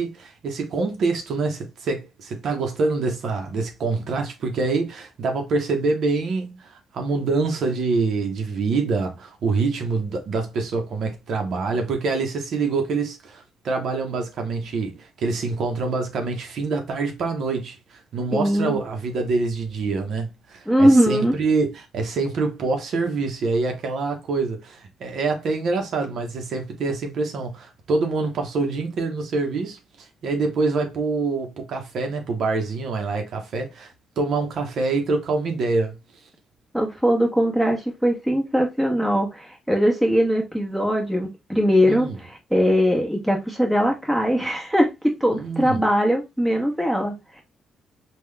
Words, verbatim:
esse contexto, né? Você tá gostando dessa, desse contraste? Porque aí dá pra perceber bem a mudança de, de vida, o ritmo da- das pessoas, como é que trabalha, porque ali você se ligou que eles trabalham basicamente, que eles se encontram basicamente fim da tarde pra noite. Não mostra Sim. a vida deles de dia, né? É Uhum. sempre, é sempre o pós-serviço, e aí é aquela coisa. É, é até engraçado, mas você sempre tem essa impressão. Todo mundo passou o dia inteiro no serviço, e aí depois vai pro, pro café, né? Pro barzinho, vai lá é café, tomar um café e trocar uma ideia. A foto do contraste foi sensacional. Eu já cheguei no episódio primeiro, Hum, é, e que a ficha dela cai, que todos hum, trabalham, menos ela.